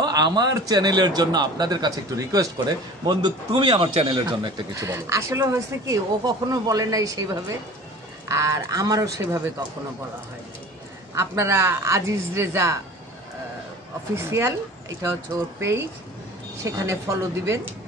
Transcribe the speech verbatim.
আমার চ্যানেলের জন্য আপনাদের কাছে একটু রিকোয়েস্ট করে, বন্ধু তুমি আমার চ্যানেলের জন্য একটা কিছু বলো। আসলে হয়েছে কি, ও কখনো বলে নাই সেইভাবে, আর আমারও সেভাবে কখনো বলা হয়। আপনারা আজিজ রেজা অফিসিয়াল, এটা হচ্ছে ওর পেজ, সেখানে ফলো দিবেন।